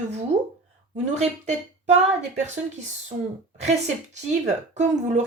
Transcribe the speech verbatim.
vous, vous n'aurez peut-être pas des personnes qui sont réceptives comme vous l'auriez